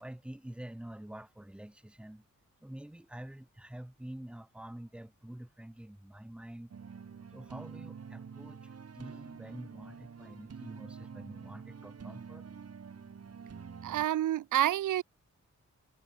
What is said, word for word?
Why tea is a you know reward for relaxation. So maybe I will have been uh, farming them too differently in my mind. So how do you approach tea when you want it for energy versus when you want it for comfort? Um, I